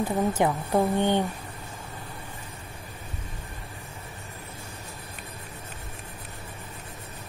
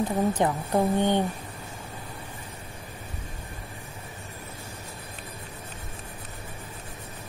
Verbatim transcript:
Tôi cũng chọn tô ngang.